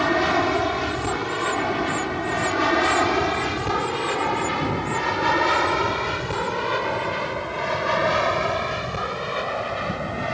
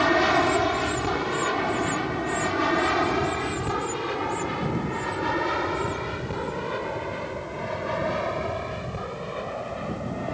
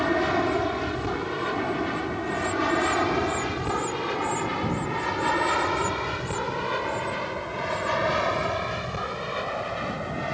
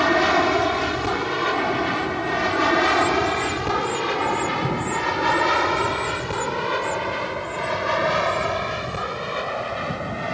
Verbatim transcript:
(no speech)